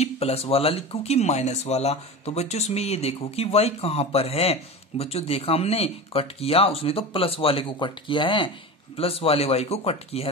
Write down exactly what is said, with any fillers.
Plus वाला लिखूं कि माइनस वाला। तो बच्चों इसमें ये देखो कि y कहाँ पर है। बच्चों देखा हमने कट किया, उसने तो प्लस वाले को कट किया है, प्लस वाले y को कट किया है।